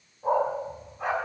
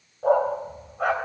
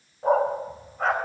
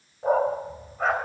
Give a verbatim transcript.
(no speech)